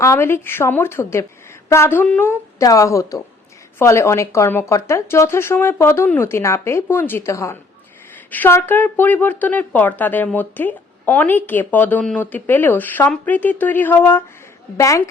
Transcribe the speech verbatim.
আওয়ামী লীগ সমর্থকদের প্রাধান্য দেওয়া হতো, ফলে অনেক কর্মকর্তা যথাসময়ে পদোন্নতি না পেয়ে বঞ্চিত হন। সরকার পরিবর্তনের পর তাদের মধ্যে অনেকে পদোন্নতি পেলেও সম্প্রতি তৈরি হওয়া ব্যাংক